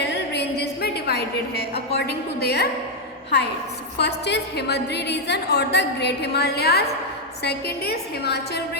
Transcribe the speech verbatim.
Ranges में divided है according to their Heights. First is Himadri reason और the great Himalayas. Second is Himachal